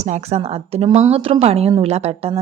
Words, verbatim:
സ്നാക്സാണ്. അതിന് മാത്രം പണിയൊന്നുമില്ല, പെട്ടെന്ന്